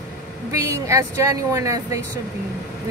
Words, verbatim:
being as genuine as they should be.